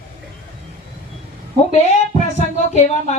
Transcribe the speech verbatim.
હું બે પ્રસંગો કહેવા માંગુ